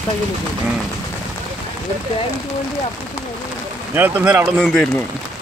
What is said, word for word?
ഞങ്ങൾ എത്ര നേരം അവിടെ നിന്നായിരുന്നു.